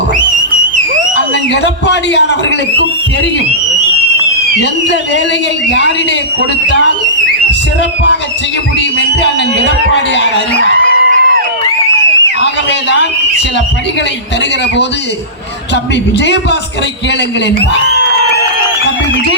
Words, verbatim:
அண்ணன் எடப்பாடியார் அவர்களுக்கும் தெரியும் எந்த வேலையை யாரிடே கொடுத்தால் சிறப்பாக செய்ய முடியும் என்று அண்ணன் எடப்பாடியார் அறிவார். ஆகவேதான் சில பணிகளை தருகிற போது தம்பி விஜயபாஸ்கரை கேளுங்கள் என்பார். தம்பி விஜய